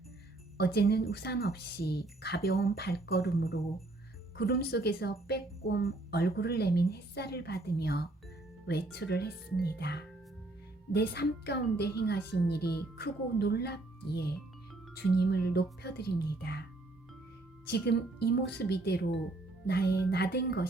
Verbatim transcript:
어제는 우산 없이 가벼운 발걸음으로 구름 속에서 빼꼼 얼굴을 내민 햇살을 받으며 외출을 했습니다. 내 삶 가운데 행하신 일이 크고 놀랍기에 주님을 높여드립니다. 지금 이 모습 이대로 나의 나된 것이